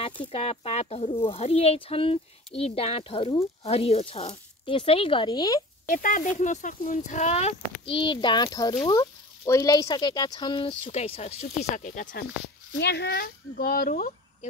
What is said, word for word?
माथिका पातहरू हरियै छन्, यी डाँठहरू हरियो छ। त्यसैगरी यता देख्न सक्नुहुन्छ यी डाँठहरू ओइलाइसकेका छन्, सुकाइस सुकिसकेका छन्। यहाँ गह्रो